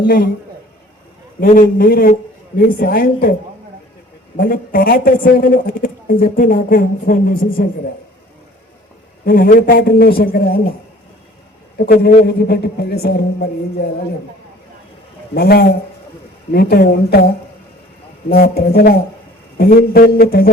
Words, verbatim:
నేను మీరు మీ సాయంతో మళ్ళీ పాత సేవలు అని చెప్పి నాకు ఫోన్ చేసి శంకర నేను ఏ పాటల్లో శంకర అన్న కొద్దిగా వదిలిపెట్టి పోయేసారు మరి ఏం చేయాలని మళ్ళా మీతో ఉంటా నా ప్రజల భీంపల్లి ప్రజల